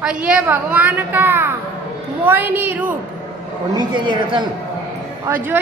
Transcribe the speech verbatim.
और ये भगवान का मोहिनी रूप और नीचे ये रतन और जो